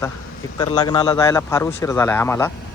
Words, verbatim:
एकतर लग्नाला जायला फार उशीर झाला आहे आम्हाला,